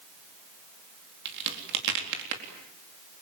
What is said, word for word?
(no speech)